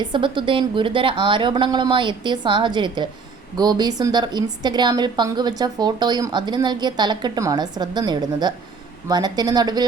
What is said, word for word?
Elizabeth Udayan ഗുരുതര ആരോപണങ്ങളുമായി എത്തിയ സാഹചര്യത്തിൽ ഗോപി സുന്ദർ ഇൻസ്റ്റഗ്രാമിൽ പങ്കുവച്ച ഫോട്ടോയും അതിന് നൽകിയ തലക്കെട്ടുമാണ് ശ്രദ്ധ നേടുന്നത്. വനത്തിന് നടുവിൽ